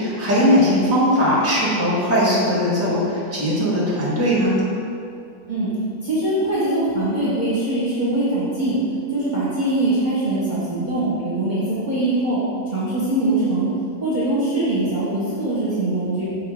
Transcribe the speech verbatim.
还有哪些方法适合快速的奏节奏的团队呢？其实快节奏团队可以试一试微改进，就是把建议拆成小行动，比如每次会议后尝试新流程，或者用试点小组测试新工具。